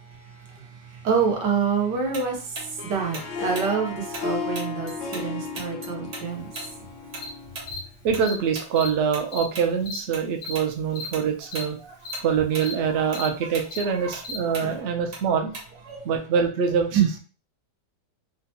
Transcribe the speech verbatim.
Oh, uh, where was that? I love discovering those hidden historical gems. It was a place called uh, Oak Uh, it was known for its uh, colonial era architecture and a, s- uh, and a small but well preserved